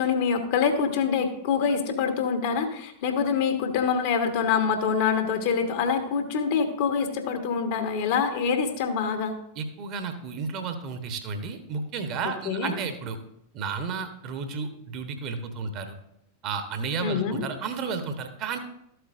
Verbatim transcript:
మీ ఒక్కలే కూర్చుంటే ఎక్కువగా ఇష్టపడుతూ ఉంటారా? లేకపోతే మీ కుటుంబంలో ఎవరితోనో అమ్మతో, నాన్నతో, చెల్లితో అలా కూర్చుంటే ఎక్కువగా ఇష్టపడుతూ ఉంటారా? ఎలా ఏది ఇష్టం బాగా? ఎక్కువగా నాకు ఇంట్లో వాళ్ళతో ఉంటే ఇష్టమండి. ముఖ్యంగా ఓకే. అంటే ఇప్పుడు నాన్న రోజు డ్యూటీకి వెళ్ళిపోతూ ఉంటారు. ఆహ్, అన్నయ్య వెళ్తూ హుహు. ఉంటారు. అందరూ వెళ్తుంటారు. కానీ